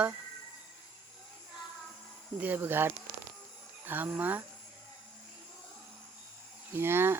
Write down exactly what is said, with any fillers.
देवघाट धाममा यहाँ